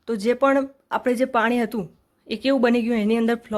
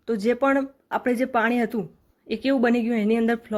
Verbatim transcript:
તો જે પણ આપણે જે પાણી હતું એ કેવું બની ગયું, એની અંદર ફ્લો